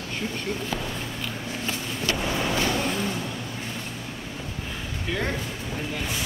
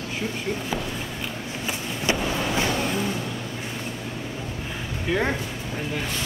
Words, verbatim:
Shoot, shoot. Here, and then